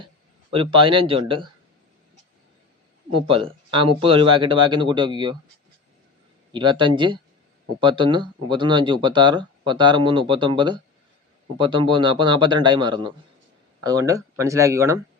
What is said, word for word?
ഒരു പതിനഞ്ചുണ്ട്, മുപ്പത്. ആ മുപ്പത് ഒഴിവാക്കിയിട്ട് ബാക്കി ഒന്ന് കൂട്ടി നോക്കിക്കോ. ഇരുപത്തഞ്ച്, മുപ്പത്തൊന്ന്, മുപ്പത്തൊന്ന് അഞ്ച് മുപ്പത്താറ്, മുപ്പത്താറ് മൂന്ന് മുപ്പത്തൊമ്പത്, മുപ്പത്തൊമ്പത് നാൽപ്പത്, നാൽപ്പത്തിരണ്ടായി മാറുന്നു. അതുകൊണ്ട് മനസ്സിലാക്കിക്കോണം,